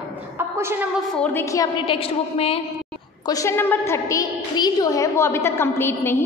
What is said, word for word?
अब question number four देखिए अपनी टेक्स्ट बुक में। क्वेश्चन नंबर थर्टी थ्री जो है वो अभी तक कंप्लीट नहीं